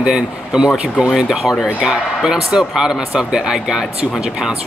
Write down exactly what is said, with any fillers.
Then the more I kept going, the harder it got. But I'm still proud of myself that I got two hundred pounds